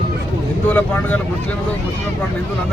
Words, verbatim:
హిందువుల పండుగలు ముస్లింలు ముస్లిం పండుగ హిందువులు